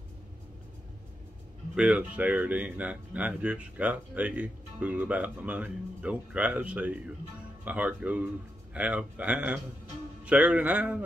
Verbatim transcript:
Well, Saturday night, I just got paid. Fool about my money, don't try to save. My heart goes half the time. Saturday night.